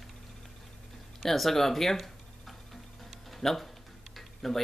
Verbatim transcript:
Yeah, let's look up here. Nope. Nobody.